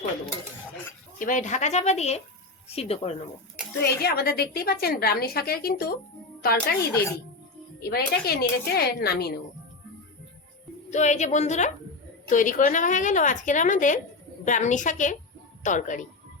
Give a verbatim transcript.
করে দেবো। এবারে ঢাকা চাপা দিয়ে সিদ্ধ করে নেবো। তো এই যে আমাদের দেখতেই পাচ্ছেন ব্রাহ্মী শাকের কিন্তু তরকারি রেডি। এবার এটাকে নেড়েচে নামিয়ে নেবো। তো এই যে বন্ধুরা তৈরি করে নেওয়া হয়ে গেল আজকের আমাদের ব্রাহ্মী শাকের তরকারি।